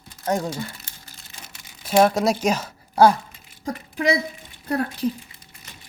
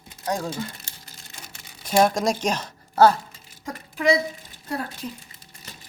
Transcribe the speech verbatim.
아이고 이거 제가 끝낼게요. 아 프렌트 럭키